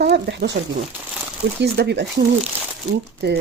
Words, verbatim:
ب حداشر جنيه، والكيس ده بيبقى فيه مية